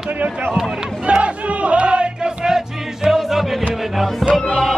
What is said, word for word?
Našu hajka sreći, žel zabjedili nam sobra.